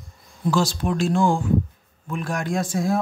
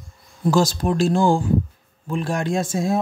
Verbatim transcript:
गॉस्पोडिनोव Bulgaria से हैं